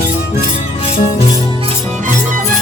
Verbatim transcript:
(no speech)